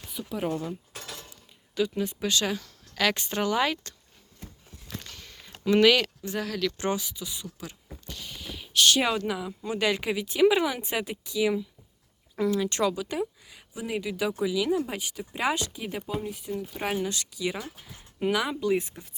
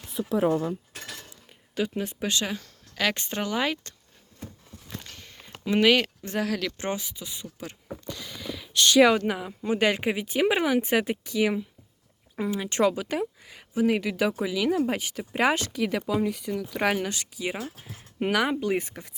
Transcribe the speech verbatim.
суперове. Тут у нас пише Extra Light. Вони взагалі просто супер. Ще одна моделька від Timberland, це такі чоботи. Вони йдуть до коліна, бачите, пряжки, йде повністю натуральна шкіра на блискавці.